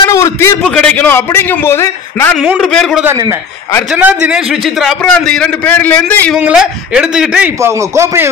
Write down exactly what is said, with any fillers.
ஒரு தீர்ப்பு கிடைக்கணும். அப்படிங்கும் போது நான் மூன்று பேர் கூட தான் நின்னேன், அர்ச்சனா, தினேஷ், விசித்ரா. அப்புறம் அந்த இரண்டு பேர்ல இருந்து இவங்களை எடுத்துக்கிட்டு இப்ப அவங்க கோப்பையை